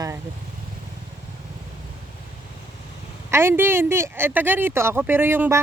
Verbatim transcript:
Ay, hindi, hindi. Eh, taga rito ako, pero yung bahay